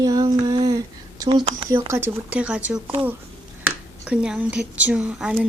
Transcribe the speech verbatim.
유형을 정확히 기억하지 못해가지고 그냥 대충 아는